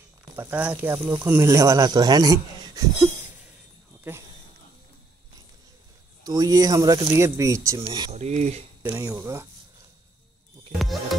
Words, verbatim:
पता है कि आप लोगों को मिलने वाला तो है नहीं। ओके, तो ये हम रख दिए बीच में और ये नहीं होगा। ओके